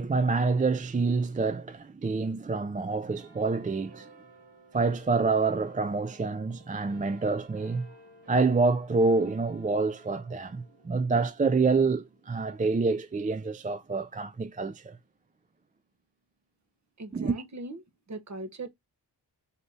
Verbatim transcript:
If my manager shields that team from office politics, fights for our promotions and mentors me, I'll walk through you know walls for them. You know, that's the real uh, daily experiences of uh, company culture. Exactly. The culture